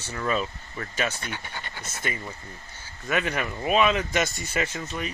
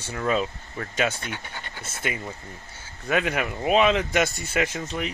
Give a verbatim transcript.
in a row where Dusty is staying with me, because I've been having a lot of Dusty sessions lately.